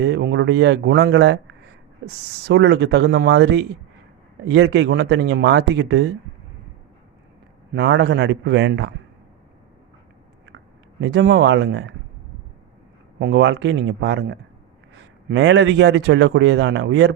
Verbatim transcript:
உங்களுடைய குணங்களை சூழலுக்கு தகுந்த மாதிரி இயற்கை குணத்தை நீங்கள் மாற்றிக்கிட்டு நாடக நடிப்பு வேண்டாம். நிஜமாக வாழுங்க. உங்கள் வாழ்க்கையை நீங்கள் பாருங்கள். மேலதிகாரி சொல்லக்கூடியதான உயர்